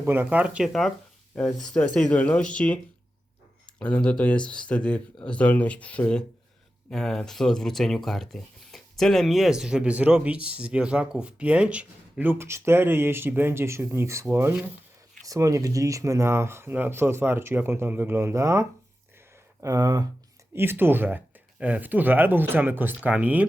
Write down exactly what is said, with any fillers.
Bo na karcie, tak, z, z tej zdolności, no to to jest wtedy zdolność przy, e, przy odwróceniu karty. Celem jest, żeby zrobić z zwierzaków pięć lub cztery, jeśli będzie wśród nich słoń. Słonie widzieliśmy na, na, przy otwarciu, jak on tam wygląda. E, I w turze. E, w turze albo rzucamy kostkami,